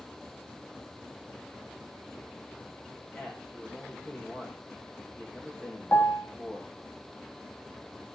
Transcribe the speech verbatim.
F, we're only putting one. The everything above four.